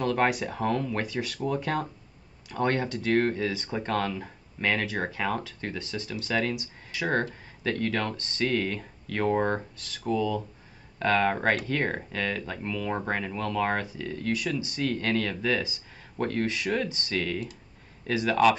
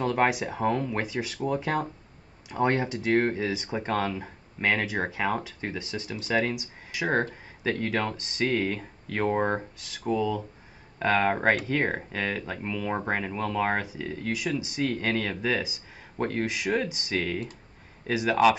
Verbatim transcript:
device at home with your school account, all you have to do is click on manage your account through the system settings. Make sure that you don't see your school uh, right here, it, like Moore, Brandon Wilmarth. You shouldn't see any of this. What you should see is the option